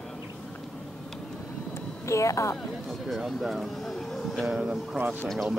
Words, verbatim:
Gear up. Okay, I'm down. And I'm crossing. I'll